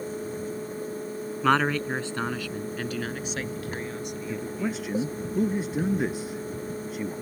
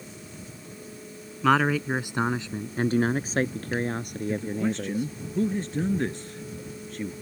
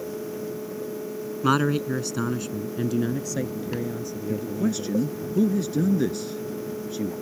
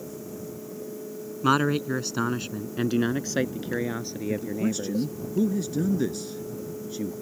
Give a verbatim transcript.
Moderate your astonishment, and do not excite the curiosity of your neighbors. Question, who has done this? She